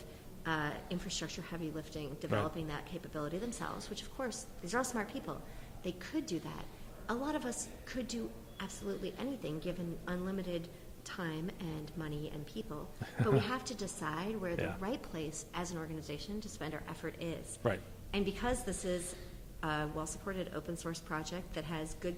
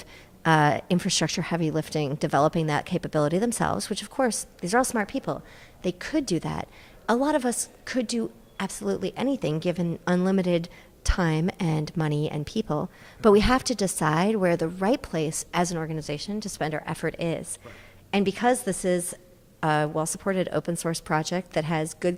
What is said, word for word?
uh, infrastructure heavy lifting, developing that capability themselves, which of course, these are all smart people. They could do that. A lot of us could do absolutely anything given unlimited time and money and people, but we have to decide where the right place as an organization to spend our effort is. Right. And because this is a well-supported open source project that has good